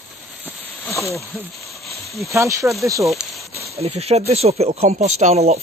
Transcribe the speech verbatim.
So you can shred this up, and if you shred this up it'll compost down a lot